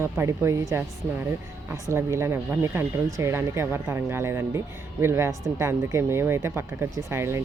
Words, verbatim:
పడిపోయి చేస్తున్నారు. అసలు వీళ్ళని ఎవరిని కంట్రోల్ చేయడానికి ఎవరు తరం కాలేదండి. వీళ్ళు వేస్తుంటే అందుకే మేమైతే పక్కకు వచ్చి సైలెంట్